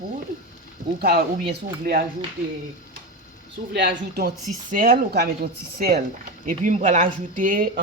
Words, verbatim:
poudre. Ou, ka, ou bien si vous voulez ajouter, si vous voulez ajouter un petit sel, ou ka mettre un petit sel. Et puis, je vais ajouter